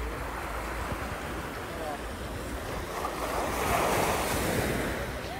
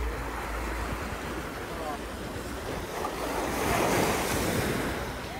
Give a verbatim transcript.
(no speech)